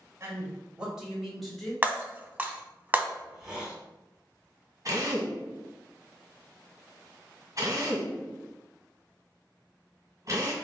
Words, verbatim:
And what do you mean to do?